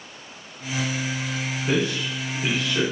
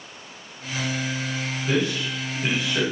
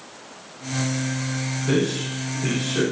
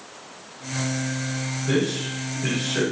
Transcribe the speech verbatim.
Fish is shipped